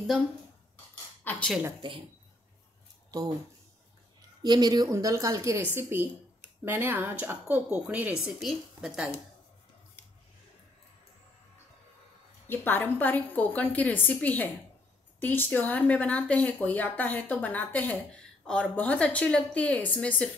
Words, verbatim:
एकदम अच्छे लगते हैं। तो ये मेरी उंदलकाल की रेसिपी मैंने आज आपको कोकणी रेसिपी बताई। ये पारंपरिक कोकण की रेसिपी है, तीज त्योहार में बनाते हैं, कोई आता है तो बनाते हैं और बहुत अच्छी लगती है। इसमें सिर्फ